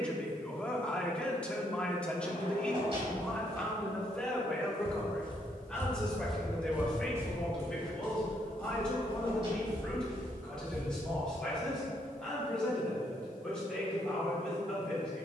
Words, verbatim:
Over, I again turned my attention to the evil people I had found in a fair way of recovery. And suspecting that they were faithful to victuals, I took one of the chief fruit, cut it into small slices, and presented them, which they devoured with avidity.